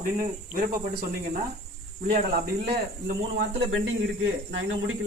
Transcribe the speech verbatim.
அப்படின்னு விருப்பப்பட்டு சொன்னீங்கன்னா விளையாடலாம். அப்படி இல்லை இந்த மூணு வாரத்தில் பெண்டிங் இருக்குது நான் இன்னும் முடிக்கல